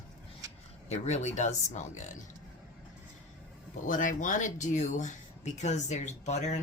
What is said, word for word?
It really does smell good. But what I want to do, because there's butter in